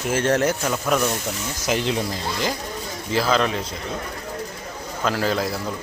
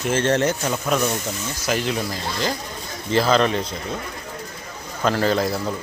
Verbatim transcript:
తేజాలే తలపర తగులుతున్నాయి, సైజులు ఉన్నాయి. ఇది బీహార్లో వేశారు, పన్నెండు వేల ఐదు వందలు.